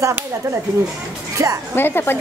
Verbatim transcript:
Sampai lah tu lah sini. Siap. Mana tak